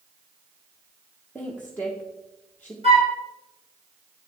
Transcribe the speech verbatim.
Thanks, Dick. She